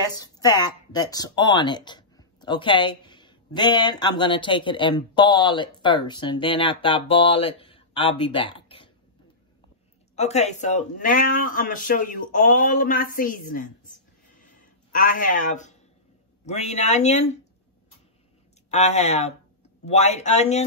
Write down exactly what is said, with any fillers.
That's fat that's on it, okay? Then I'm going to take it and ball it first. And then after I ball it, I'll be back. Okay, so now I'm going to show you all of my seasonings. I have green onion. I have white onion.